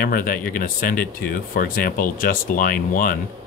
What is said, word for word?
camera that you're going to send it to, for example, just line one,